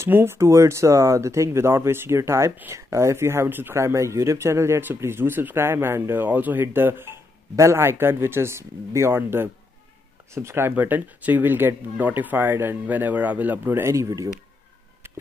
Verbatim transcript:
let's move towards uh, the thing without wasting your time. Uh, if you haven't subscribed my YouTube channel yet, so please do subscribe, and uh, also hit the bell icon which is beyond the subscribe button, so you will get notified and whenever I will upload any video.